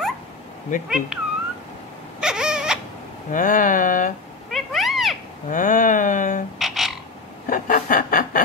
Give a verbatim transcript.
मिट्टू हाँ हाँ